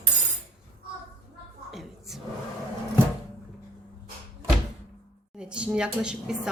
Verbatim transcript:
Evet. Evet, şimdi yaklaşık bir saat